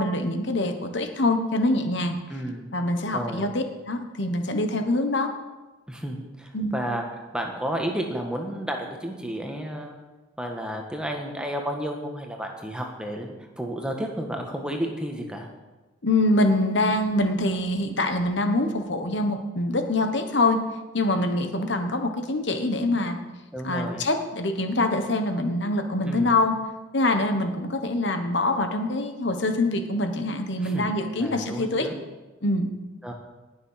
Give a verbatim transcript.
mình luyện những cái đề của tô íc thôi cho nó nhẹ nhàng Ừm, và mình sẽ học về rồi. giao tiếp, đó, thì mình sẽ đi theo cái hướng đó. Ừm. Và bạn có ý định là muốn đạt được cái chứng chỉ ấy, ơ, gọi là, tiếng Anh ai eo bao nhiêu không? Hay là bạn chỉ học để phục vụ giao tiếp thôi, bạn không có ý định thi gì cả? Ừm, mình đang mình thì hiện tại là mình đang muốn phục vụ cho mục đích giao tiếp thôi, nhưng mà mình nghĩ cũng cần có một cái chứng chỉ để mà, Đúng ờ, rồi. check để đi kiểm tra thử xem là mình năng lực của mình tới Ừm. đâu. Thứ hai nữa là mình cũng có thể làm bỏ vào trong cái hồ sơ xin việc của mình chẳng hạn, thì mình đang dự kiến là À, sẽ đúng thi rồi, tô íc. đúng. Ừm. Rồi.